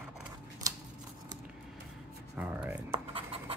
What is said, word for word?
All right.